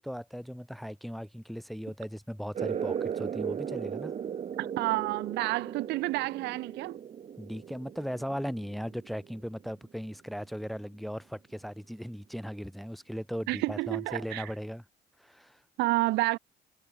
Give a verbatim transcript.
तो आता है जो मतलब हाइकिंग वाइकिंग के लिए सही होता है, जिसमें बहुत सारी पॉकेट्स होती है, वो भी चलेगा ना? हाँ बैग तो तेरे पे बैग है नहीं क्या? डी के मतलब वैसा वाला नहीं है यार, जो ट्रैकिंग पे मतलब कहीं स्क्रैच वगैरह लग गया और फट के सारी चीज़ें नीचे ना गिर जाएं, उसके लिए तो डिकैथलॉन से ही लेना पड़ेगा। हाँ बैग